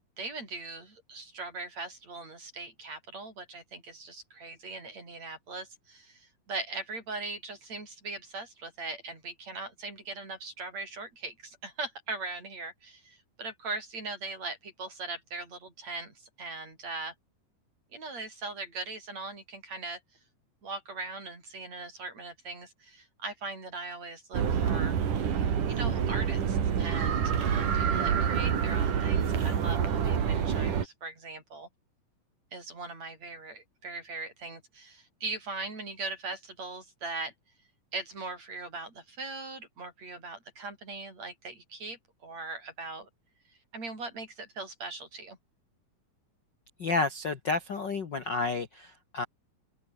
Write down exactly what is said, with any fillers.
They even do Strawberry Festival in the state capitol, which I think is just crazy in Indianapolis, but everybody just seems to be obsessed with it, and we cannot seem to get enough strawberry shortcakes around here. But of course, you know, they let people set up their little tents and, uh, you know, they sell their goodies and all, and you can kind of walk around and see an assortment of things. I find that I always look for, you know, artists and um, people that create their own things. I love homemade wind chimes, for example, is one of my favorite, very favorite things. Do you find when you go to festivals that it's more for you about the food, more for you about the company like that you keep, or about, I mean, what makes it feel special to you? Yeah, so definitely when I